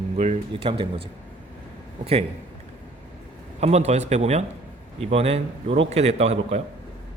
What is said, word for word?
걸 이렇게 하면 되는 거죠. 오케이. 한 번 더 연습해 보면 이번엔 이렇게 됐다고 해볼까요?